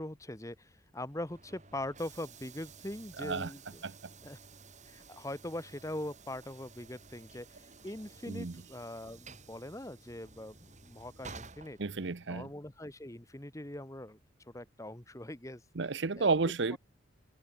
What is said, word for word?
হচ্ছে যে আমরা হচ্ছে part of a bigger thing যে হয়তোবা সেটাও part of a bigger thing যে ইনফিনিট হুম। আ বলে না যে বা মহাকাশ ইনফিনিট। ইনফিনিট হ্যাঁ। আমার মনে হয় সেই ইনফিনিটিরই আমরা ছোট একটা অংশ আই গেস। না সেটা তো অ্যা অবশ্যই। এরপর